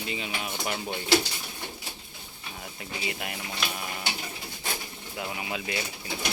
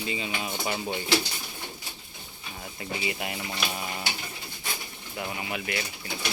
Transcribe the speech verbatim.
Hindi mga ka-farm boy, at nagbigay tayo ng mga dahon ng malber,